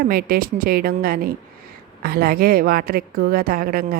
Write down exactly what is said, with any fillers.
meditation చేయడం కానీ, అలాగే వాటర్ ఎక్కువగా తాగడం కానీ